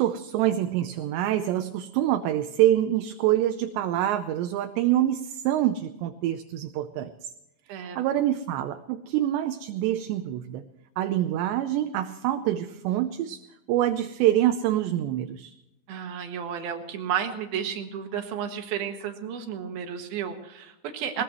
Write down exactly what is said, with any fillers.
distorções intencionais, elas costumam aparecer em escolhas de palavras ou até em omissão de contextos importantes. É. Agora me fala, o que mais te deixa em dúvida? A linguagem, a falta de fontes ou a diferença nos números? Ai, olha, o que mais me deixa em dúvida são as diferenças nos números, viu? Porque